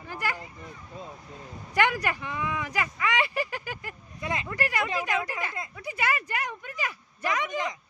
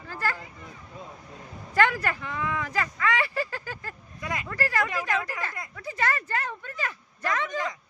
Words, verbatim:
जा चल जा हाँ जा चला उठी जा उठी जा उठी जा उठी जा जा ऊपर जा जा